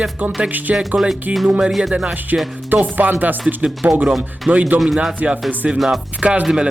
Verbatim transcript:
w kontekście kolejki numer jedenaście to fantastyczny pogrom, no i dominacja ofensywna w każdym elemencie